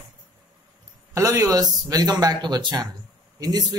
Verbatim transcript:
Hello viewers, welcome back to our channel. In this video